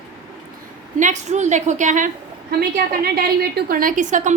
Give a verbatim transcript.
next rule देखो क्या है, हमें क्या करना है, डेरिवेटिव करना है किसका,